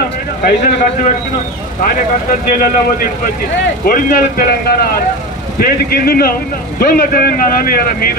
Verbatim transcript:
పైసలు ఖర్చు పెట్టుకున్నాం కార్యకర్తలు జైల్లో పోతే ఇంటికి వచ్చి ఒరిజినల్ తెలంగాణ స్టేట్ కింద ఉన్నాం దొంగ తెలంగాణ మీద